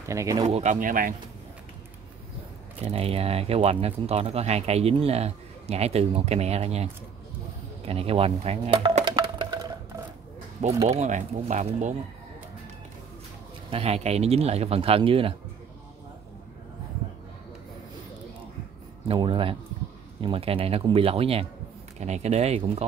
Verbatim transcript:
Cây này cây nu bồ công nha các bạn. Cây này cái hoành nó cũng to, nó có hai cây dính nhảy từ một cây mẹ ra nha. Cây này cái hoành khoảng bốn mươi bốn các bạn, bốn mươi ba bốn mươi bốn. Nó hai cây nó dính lại cái phần thân dưới nè. Nu nữa bạn. Nhưng mà cây này nó cũng bị lỗi nha. Cây này cái đế thì cũng có